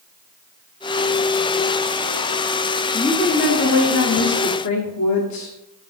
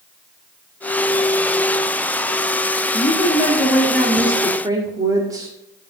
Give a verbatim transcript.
Do you remember when I used to break woods?